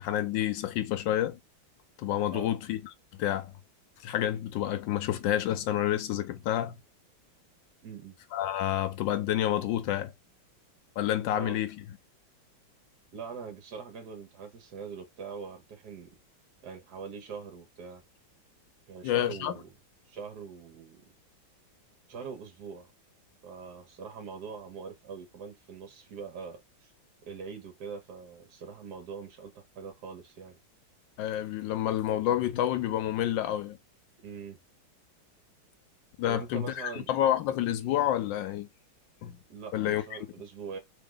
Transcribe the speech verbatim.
الامتحانات دي سخيفة شوية، تبقى اه. مضغوط فيها بتاع، في حاجات بتبقى ما شفتهاش أصلا ولا لسه ذاكرتها، م-م. فبتبقى الدنيا مضغوطة يعني. ولا أنت عامل اه. إيه فيها؟ لا انا الصراحه جدول الامتحانات السنه دي وبتاع، وهمتحن يعني حوالي شهر وبتاع، يعني يا شهر شهر. و شهر و شهر واسبوع. فالصراحه الموضوع مقرف قوي، كمان في النص في بقى العيد وكده، فالصراحه الموضوع مش الطف حاجه خالص يعني. آه، لما الموضوع بيطول بيبقى ممل أوي يعني. امم. طب ده انت بتمتحن مثلا. مرة واحدة في الأسبوع ولا إيه؟ لا ولا مش مرة في يومين؟ الاسبوع،